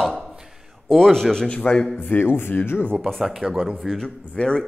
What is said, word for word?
Hoje a gente vai ver o vídeo, eu vou passar aqui agora um vídeo very